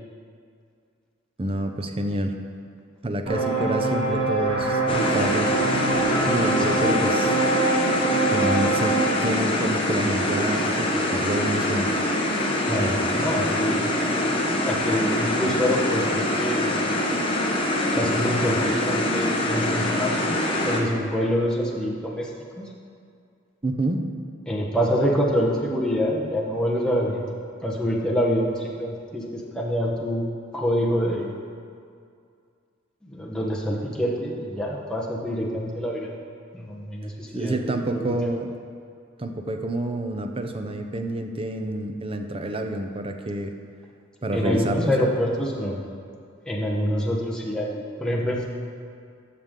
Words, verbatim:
No, pues genial. Ojalá que así fuera siempre todos. Son vuelos así domésticos. Uh-huh. Eh, pasas el control de seguridad, ya no vuelves a la gente. Para subirte al avión simplemente tienes que escanear tu código de donde está el tiquete y ya pasas directamente al avión. No hay necesidad. Es decir, tampoco, tampoco hay como una persona ahí pendiente en, en la entrada del avión para que para en algunos aeropuertos no, en algunos otros sí hay. Por ejemplo,